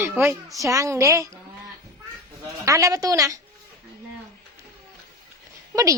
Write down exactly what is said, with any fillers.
โอ้ยช่างเด้อ่านแล้วประตูนะบ่ดี